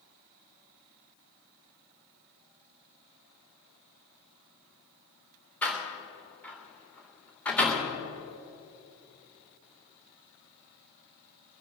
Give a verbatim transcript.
(no speech)